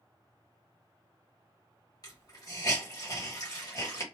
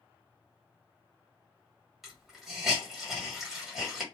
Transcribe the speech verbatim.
(no speech)